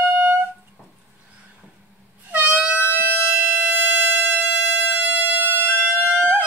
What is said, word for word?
(no speech)